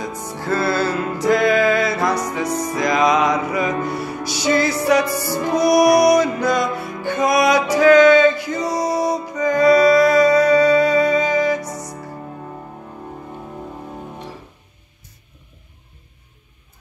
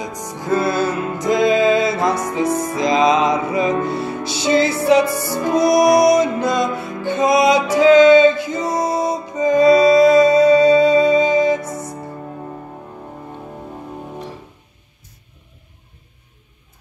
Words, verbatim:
Să-ți cânte în astă seară și să-ți spună că te iubesc.